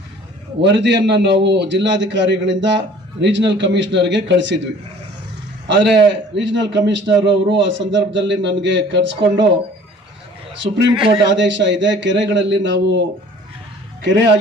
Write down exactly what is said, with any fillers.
ವರದಿಯನ್ನು ನಾವು ಜಿಲ್ಲಾಧಿಕಾರಿಗಳಿಂದ ರೀಜನಲ್ ಕಮಿಷನರ್ಗೆ ಕಳಿಸಿದ್ವಿ. ಆದರೆ ರೀಜನಲ್ ಕಮಿಷನರ್ ಅವರು ಆ ಸಂದರ್ಭದಲ್ಲಿ ನನಗೆ ಕರೆಸ್ಕೊಂಡು ಸುಪ್ರೀಂ ಕೋರ್ಟ್ ಆದೇಶ ಇದೆ, ಕೆರೆಗಳಲ್ಲಿ ನಾವು ಕೆರೆ